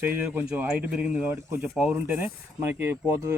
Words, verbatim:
size కొంచెం height పెరిగింది కాబట్టి కొంచెం పవర్ ఉంటేనే మనకి పోతుంది